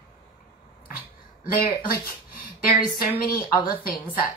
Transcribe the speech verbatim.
there, like, there's so many other things that